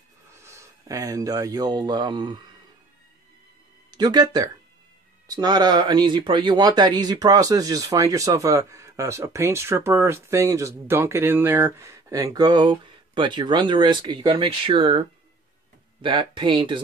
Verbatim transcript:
and uh, you'll um, you'll get there. It's not a, an easy pro. You want that easy process? Just find yourself a, a a paint stripper thing and just dunk it in there and go. But you run the risk. You got to make sure that paint is